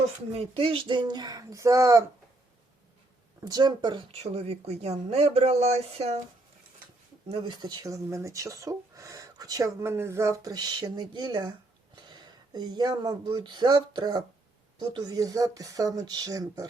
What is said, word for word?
Восьмий тиждень. За джемпер чоловіку я не бралася. Не вистачило в мене часу. Хоча в мене завтра ще неділя. Я, мабуть, завтра буду в'язати саме джемпер.